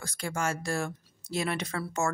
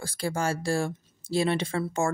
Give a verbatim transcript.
उसके बाद you know different pot